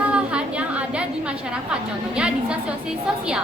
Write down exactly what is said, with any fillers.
hal yang ada di masyarakat, contohnya di sosial sosial.